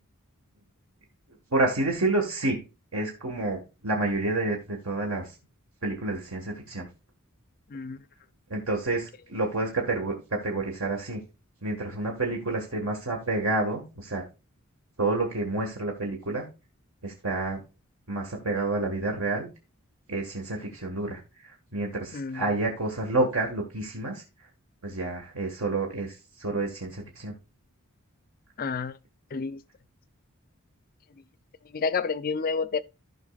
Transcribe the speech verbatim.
Por así decirlo, sí. Es como la mayoría de, de todas las películas de ciencia ficción. Mm, Entonces lo puedes catego- categorizar así. Mientras una película esté más apegado, o sea, todo lo que muestra la película está más apegado a la vida real, es ciencia ficción dura. Mientras mm, haya cosas locas, loquísimas, pues ya es solo es, solo es ciencia ficción. ah, listo. Y mira que aprendí un nuevo término.